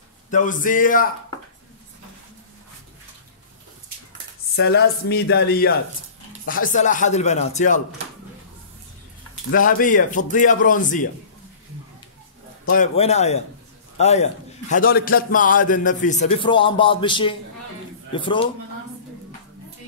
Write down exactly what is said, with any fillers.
توزيع ثلاث ميداليات. راح اسال احد البنات. يلا. ذهبيه، فضيه، برونزيه. طيب وين آية؟ آية هدول ثلاث معادن نفيسه بيفرقوا عن بعض بشيء؟ بيفرقوا؟